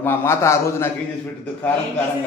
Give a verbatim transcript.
మా మాత ఆ రోజు నాకు ఏం చేసి పెట్టింది కారం కారంగా